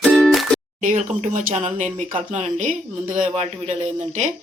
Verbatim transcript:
Welcome to my channel. నేను మీకు కల్పనండి. ముందుగా వాటి వీడియోలో ఏంటంటే